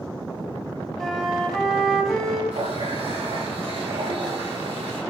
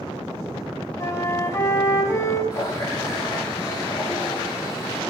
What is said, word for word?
(no speech)